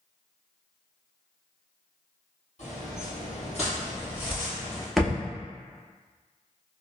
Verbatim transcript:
(no speech)